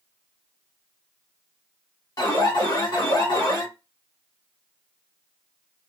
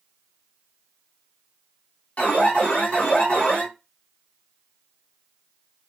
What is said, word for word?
(no speech)